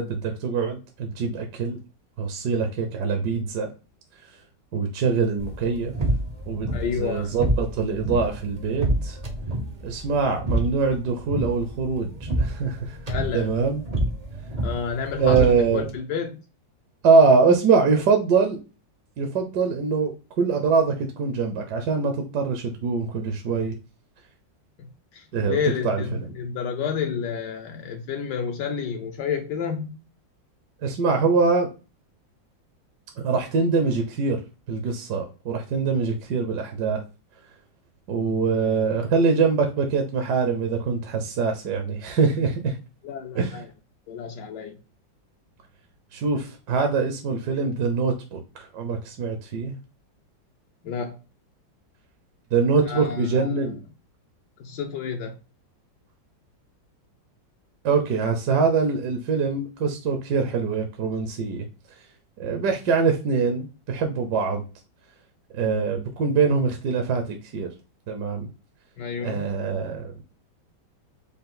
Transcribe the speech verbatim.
بدك تقعد تجيب أكل وصيلك هيك على بيتزا وبتشغل المكيف وبتظبط أيوة. الإضاءة في البيت. اسمع، ممنوع الدخول أو الخروج. تمام. آه نعمل حاضر الدخول في البيت. آه اسمع، يفضل يفضل إنه كل أغراضك تكون جنبك عشان ما تضطرش تقوم كل شوي تقطع الفيلم. الدرجات الفيلم مسلي وشيق كده. اسمع، هو راح تندمج كثير بالقصة وراح تندمج كثير بالأحداث، وخلي جنبك باكيت محارم إذا كنت حساس يعني. لا لا بلاش علي. شوف، هذا اسمه الفيلم The Notebook. عمرك سمعت فيه؟ لا. The Notebook آه. بجنن. قصته ايه ده؟ اوكي، هسه هذا الفيلم قصته كثير حلوة رومانسية. بيحكي عن اثنين بحبوا بعض، بكون بينهم اختلافات كثير. تمام. ايوه.